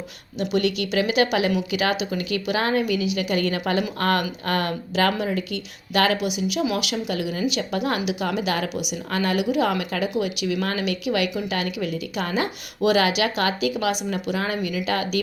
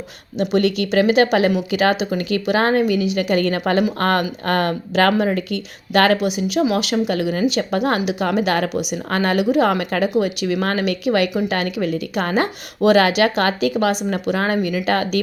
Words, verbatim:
పులికి, ప్రమిద ఫలము కిరాతకునికి, పురాణం వినించిన కలిగిన ఫలము ఆ బ్రాహ్మణుడికి దారపోసించో మోక్షం కలుగునని చెప్పగా అందుకు ఆమె దారపోసెను. ఆ నలుగురు ఆమె కడకు వచ్చి విమానం ఎక్కి వైకుంఠానికి వెళ్ళిరి. కాన ఓ రాజా, కార్తీక మాసమున పురాణం వినుట, దీప